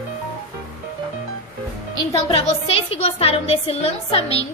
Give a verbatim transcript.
Então, para vocês que gostaram desse lançamento,